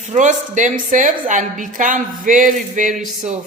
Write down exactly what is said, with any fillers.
frost themselves and become very very soft.